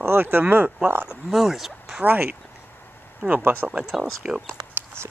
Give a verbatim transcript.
Oh, look, the moon. Wow, the moon is bright. I'm gonna bust out my telescope.